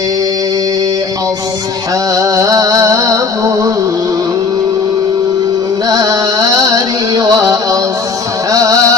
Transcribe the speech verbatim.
أصحاب النار وأصحاب